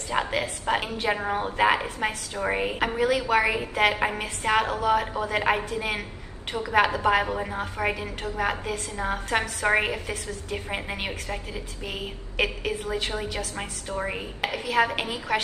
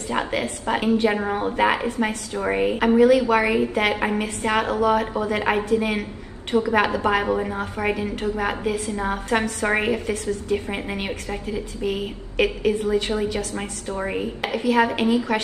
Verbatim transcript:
out this, but in general, that is my story. I'm really worried that I missed out a lot, or that I didn't talk about the Bible enough, or I didn't talk about this enough. So I'm sorry if this was different than you expected it to be. It is literally just my story. If you have any questions